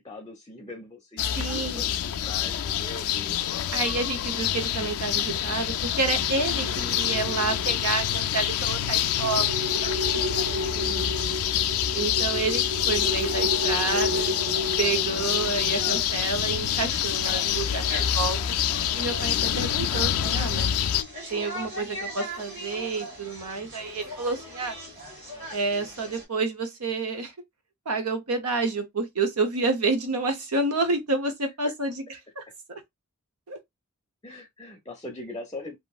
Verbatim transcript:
Deitado assim, vendo vocês Sim. Aí a gente viu que ele também estava irritado, porque era ele que ia lá pegar a criançada e colocar em escola. Então ele foi no meio da estrada, pegou aí a cancela e encaixou lá no lugar de volta. E meu pai até perguntou assim, ah, mas tem alguma coisa que eu posso fazer e tudo mais. Aí ele falou assim, ah, é só depois você paga o pedágio, porque o seu via verde não acionou, então você passou de graça. Passou de graça, olha.